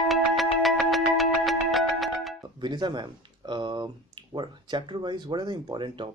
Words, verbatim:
Vinita ma'am, uh, what chapter wise, what are the important topics